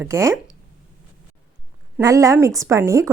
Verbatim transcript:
இருக்கேன். நல்லா மிக்ஸ் பண்ணி